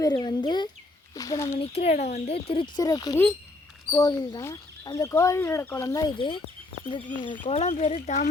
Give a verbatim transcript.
பேர் வந்து இப்போ நம்ம நிற்கிற இடம் வந்து திருச்சிராப்பள்ளி கோவில் தான். அந்த கோவிலோட குளம் தான் இது. இந்த குளம் பேர் தாம